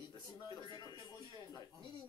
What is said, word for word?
いちまんにせんろっぴゃくごじゅうえん、はい、にりん